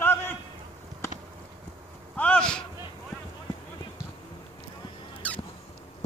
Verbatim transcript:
David! Up!